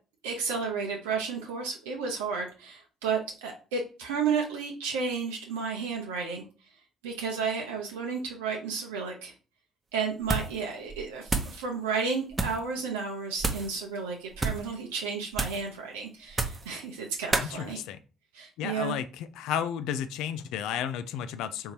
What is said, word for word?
accelerated Russian course. It was hard, but uh, it permanently changed my handwriting because I, I was learning to write in Cyrillic. And my, yeah, it, from writing hours and hours in Cyrillic, it permanently changed my handwriting. It's kind of funny. Interesting. Yeah, Yeah. like how does it change it? I don't know too much about Cyr-